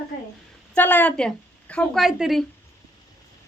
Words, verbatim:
चला आत्या खाऊ काहीतरी.